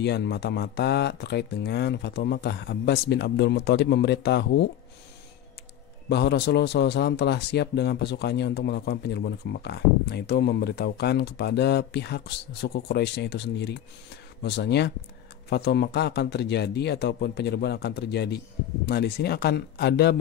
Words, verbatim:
Kemudian mata-mata terkait dengan Fathu Makkah. Abbas bin Abdul Muthalib memberitahu bahwa Rasulullah shallallahu alaihi wasallam telah siap dengan pasukannya untuk melakukan penyerbuan ke Mekah. Nah, itu memberitahukan kepada pihak suku Quraisy itu sendiri bahwasanya Fathu Makkah akan terjadi ataupun penyerbuan akan terjadi. Nah, di sini akan ada